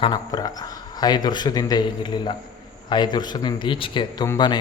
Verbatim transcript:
ಕನಕಪುರ ಐದು ವರ್ಷದಿಂದ ಹೀಗಿರಲಿಲ್ಲ. ಐದು ವರ್ಷದಿಂದ ಈಚೆಗೆ ತುಂಬಾ